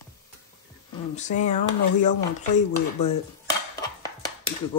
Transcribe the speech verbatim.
You know what I'm saying? I don't know who y'all want to play with, but you could go